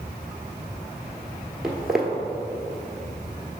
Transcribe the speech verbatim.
(no speech)